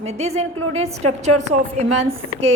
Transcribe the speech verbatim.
These included structures of immense scale.